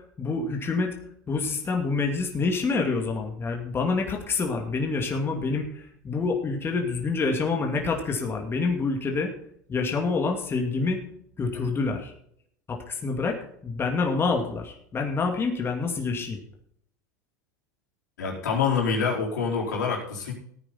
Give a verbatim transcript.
Bu hükümet, bu sistem, bu meclis ne işime yarıyor o zaman? Yani bana ne katkısı var? Benim yaşamıma, benim bu ülkede düzgünce yaşamama ne katkısı var? Benim bu ülkede yaşama olan sevgimi götürdüler. Katkısını bırak, benden onu aldılar. Ben ne yapayım ki? Ben nasıl yaşayayım? Ya tam anlamıyla o konuda o kadar haklısın